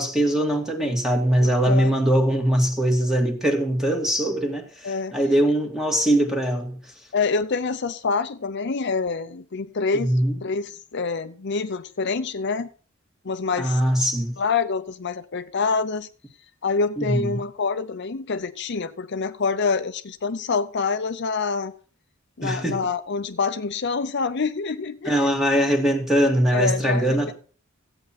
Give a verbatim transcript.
fez ou não também, sabe? Mas ela me É, mandou algumas coisas ali perguntando sobre, né? é. Aí dei um, um auxílio para ela. É, eu tenho essas faixas também, é, tem três, Uhum. três é, nível diferente, né? Umas mais Ah, sim. largas, outras mais apertadas. Aí eu tenho Uhum. uma corda também, quer dizer, tinha, porque a minha corda, acho que de tanto saltar, ela já, na, na- onde bate no chão, sabe? Ela vai arrebentando, né? Vai É, já estragando.